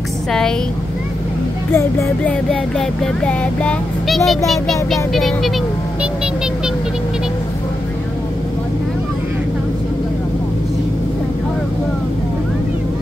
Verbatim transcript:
Say blah blah blah blah blah blah blah blah. Ding ding ding ding ding ding ding ding ding ding ding ding ding.